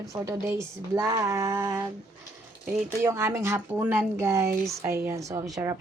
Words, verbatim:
For today's vlog, ito yung aming hapunan guys. Ayan, so ang sarap